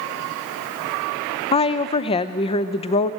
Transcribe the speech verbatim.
High overhead, we heard the drone